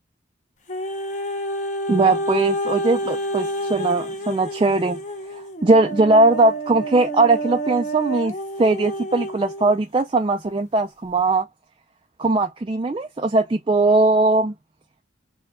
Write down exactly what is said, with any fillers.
Va, pues, oye, pu- pues suena, suena chévere. Yo, yo la verdad, como que ahora que lo pienso, mis series y películas favoritas son más orientadas como a, como a crímenes, o sea, tipo